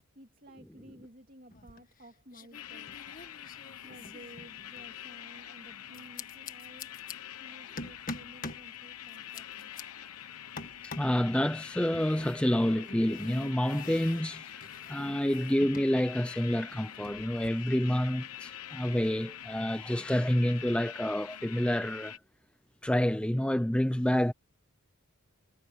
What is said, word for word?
It's like revisiting a part of myself. The waves, the sound, and the breeze, it all feels so familiar and so comforting. Uh, that's uh, such a lovely feeling. You know, mountains, uh, it gave me like a similar comfort. You know, every month away, uh, just stepping into like a familiar trail. You know, it brings back